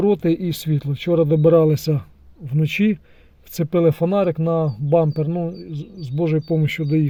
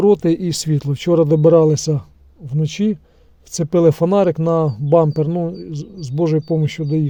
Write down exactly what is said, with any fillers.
Роти і світло. Вчора добиралися вночі, вцепили фонарик на бампер, ну, з Божою допомогою доїхали.